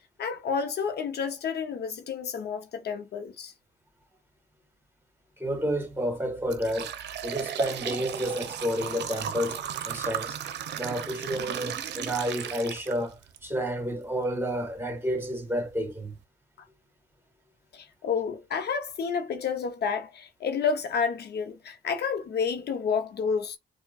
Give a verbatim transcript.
I'm also interested in visiting some of the temples. Kyoto is perfect for that. We will spend days just exploring the temples and shrines. The Fushimi Inari Taisha shrine with all the red gates is breathtaking. Oh, I have seen a pictures of that. It looks unreal. I can't wait to walk those.